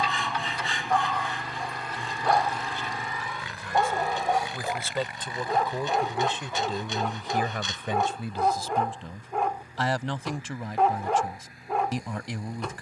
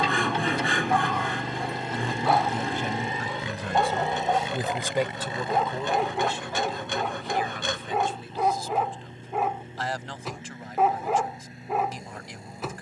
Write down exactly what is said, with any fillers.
With respect to what the court would wish you to do when you hear how the French fleet is disposed of, I have nothing to write by the truth. We are ill with